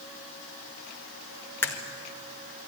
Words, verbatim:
(no speech)